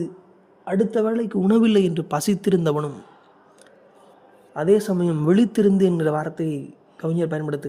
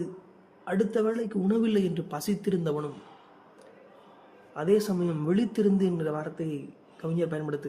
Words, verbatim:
அடுத்த வேளைக்கு உணவில்லை என்று பசித்திருந்தவனும் அதே சமயம் விழித்திருந்து என்கிற வார்த்தையை கவிஞர் பயன்படுத்த